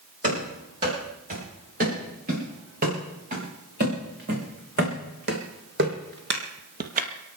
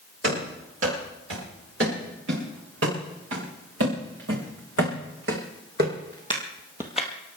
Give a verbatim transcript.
(no speech)